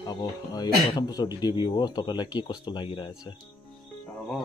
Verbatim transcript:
अब यो प्रथम चोटि डेब्यु हो, तपाईलाई के कस्तो लागिरहेछ? अब